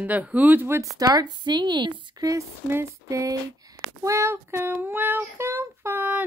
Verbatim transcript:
The Who's would start singing. It's Christmas Day. Welcome, welcome, fun.